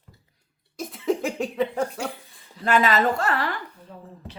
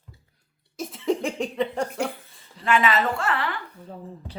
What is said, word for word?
Nanalo ka, ha?